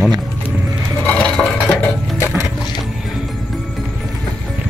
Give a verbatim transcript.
nè.